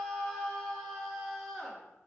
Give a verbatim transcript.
(no speech)